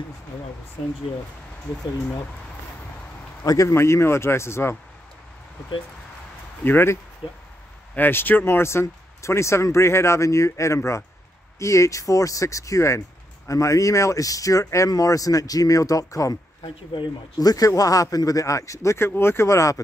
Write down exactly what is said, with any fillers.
I will send you a with an email. I'll give you my email address as well. Okay. You ready? Yeah. Uh, Stuart Morrison, twenty-seven Braehead Avenue, Edinburgh, E H four six Q N. And my email is stuart m morrison at gmail dot com. Thank you very much. Look at what happened with the action. Look at look at what happened.